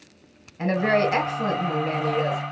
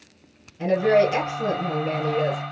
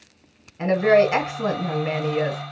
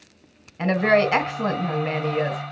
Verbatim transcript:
And a very excellent young man he is.